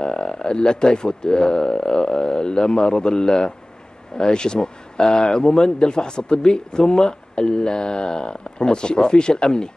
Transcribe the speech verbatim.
التايفود المرض ايش اسمه عموما ده الفحص الطبي ثم الفيش الامني.